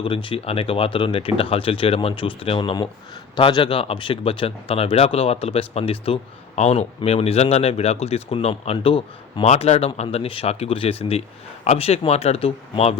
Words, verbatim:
గురించి అనేక వార్తలు నెట్టింట హల్చల్ చేయడం మనం చూస్తూనే ఉన్నాము. తాజాగా అభిషేక్ బచ్చన్ తన విడాకుల వార్తలపై స్పందిస్తూ అవును మేము నిజంగానే విడాకులు తీసుకున్నాం అంటూ మాట్లాడడం అందరినీ షాక్కి గురి చేసింది. అభిషేక్ మాట్లాడుతూ మా